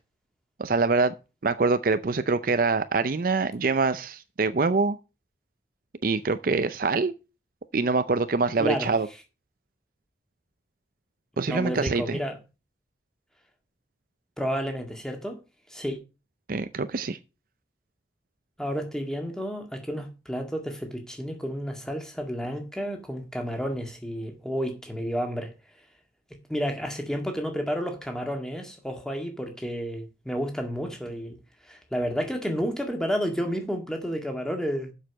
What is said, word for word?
O sea, la verdad, me acuerdo que le puse, creo que era harina, yemas de huevo y creo que sal. Y no me acuerdo qué más le habré Claro, echado. no, muy Posiblemente rico. aceite. Mira, probablemente, ¿cierto? Sí. Eh, creo que sí. Ahora estoy viendo aquí unos platos de fettuccine con una salsa blanca con camarones y... Uy, que me dio hambre. Mira, hace tiempo que no preparo los camarones, ojo ahí, porque me gustan mucho y la verdad creo que nunca he preparado yo mismo un plato de camarones.